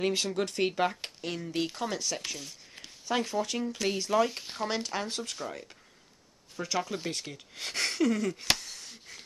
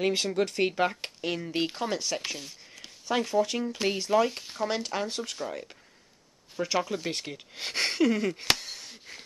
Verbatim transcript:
leave me some good feedback in the comments section. Thanks for watching. Please like, comment and subscribe for a chocolate biscuit.